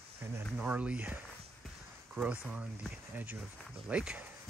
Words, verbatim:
and a gnarly growth on the edge of the lake.